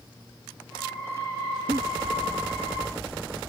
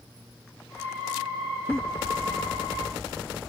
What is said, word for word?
(no speech)